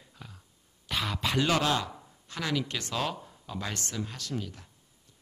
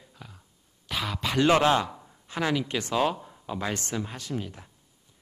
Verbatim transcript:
다 발라라 하나님께서 말씀하십니다.